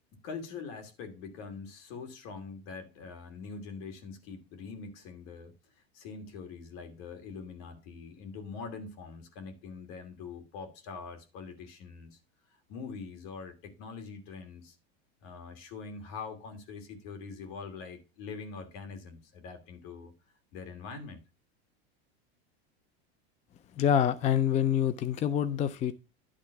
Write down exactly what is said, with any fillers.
Cultural aspect becomes so strong that uh, new generations keep remixing the same theories like the Illuminati into modern forms, connecting them to pop stars, politicians, movies, or technology trends, uh, showing how conspiracy theories evolve like living organisms adapting to their environment. Yeah, and when you think about the future